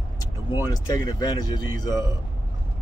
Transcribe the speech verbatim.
and one is taking advantage of these uh,